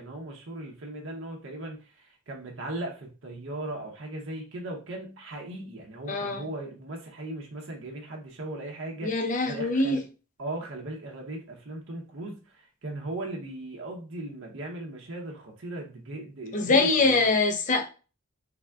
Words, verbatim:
ان هو مشهور الفيلم ده ان هو تقريبا كان متعلق في الطياره او حاجه زي كده، وكان حقيقي يعني، هو كان اه. هو ممثل حقيقي، مش مثلا جايبين حد يشاور ولا اي حاجه. يا خل... خل... لهوي. اه خلي بالك اغلبيه افلام توم كروز كان هو اللي بيقضي الم... بيعمل المشاهد الخطيره دج- د- زي جدا. السقا.